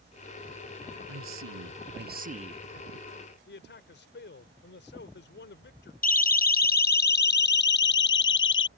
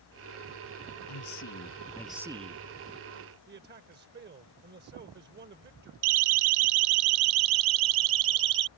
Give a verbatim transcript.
I see, I see. The attack has failed, and the South has won a victory.